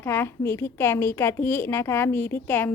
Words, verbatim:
นะคะมีพริกแกงมีกะทินะคะมีพริกแกง